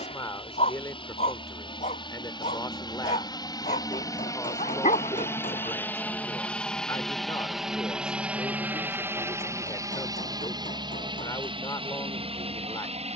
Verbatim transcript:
smile is merely perfunctory, and that the Martian laugh is a thing to cause loathing in the branch before. I did not, of course, know the reason for which we had come to the opening, but I was not long in being enlightened.